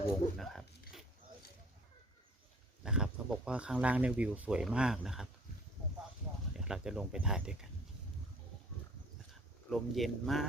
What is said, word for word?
วงนะครับนะครับเขาบอกว่าข้างล่างเนี่ยวิวสวยมากนะครับเดี๋ยวเราจะลงไปถ่ายด้วยกันนะครับลมเย็นมาก